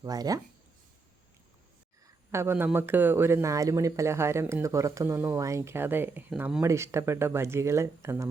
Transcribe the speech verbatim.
വരാം. അപ്പോൾ നമുക്ക് ഒരു നാല് മണി പലഹാരം ഇന്ന് പുറത്തുനിന്ന് വാങ്ങിക്കാതെ നമ്മുടെ ഇഷ്ടപ്പെട്ട ബജികൾ